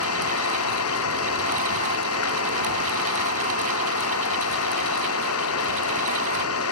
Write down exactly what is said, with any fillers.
(no speech)